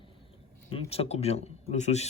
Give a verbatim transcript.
Hum, ça coupe bien. Le saucisson.